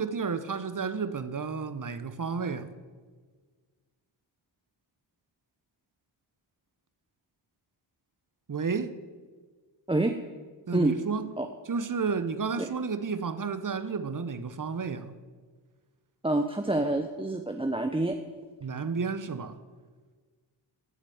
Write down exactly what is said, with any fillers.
这个地儿它是在日本的哪个方位啊？喂，哎，嗯，你说，哦，就是你刚才说那个地方，它是在日本的哪个方位啊？嗯，它在日本的南边。南边是吧？